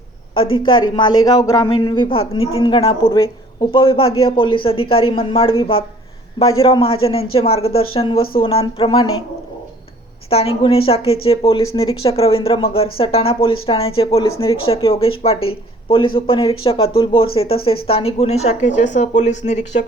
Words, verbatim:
अधिकारी मालेगाव ग्रामीण विभाग नितीन गणापूर्वे, उपविभागीय पोलीस अधिकारी मनमाड विभाग बाजीराव महाजन यांचे मार्गदर्शन व सूचनांप्रमाणे स्थानिक गुन्हे शाखेचे पोलीस निरीक्षक रवींद्र मगर, सटाणा पोलीस ठाण्याचे पोलीस निरीक्षक योगेश पाटील, पोलीस उपनिरीक्षक अतुल बोरसे तसेच स्थानिक गुन्हे शाखेचे सहपोलीस निरीक्षक